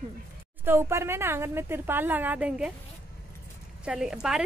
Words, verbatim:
तो ऊपर में ना आंगन में तिरपाल लगा देंगे। चलिए बारिश